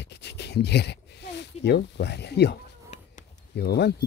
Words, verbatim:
Io, guarda, io. Io,